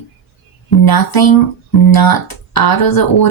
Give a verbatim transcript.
nothing not out of the ordinary.